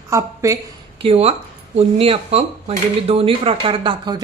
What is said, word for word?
आप्पे किंवा उन्नी अप्पम, म्हणजे मी दोन्ही प्रकार दाखवते।